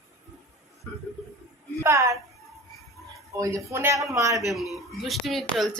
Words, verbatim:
ওই যে ফোনে এখন মারবে এমনি দুষ্টুমি চলছে।